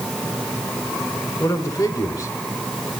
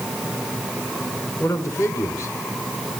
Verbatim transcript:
What of the figures?